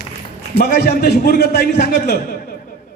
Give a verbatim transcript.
मगाशी आमच्या शुभुरकर ताईंनी सांगितलं